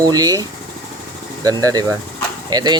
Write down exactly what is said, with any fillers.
Fully. Ganda, di ba? Ito yung